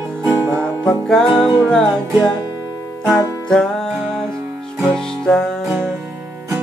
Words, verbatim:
Mapa kau raja atas semesta.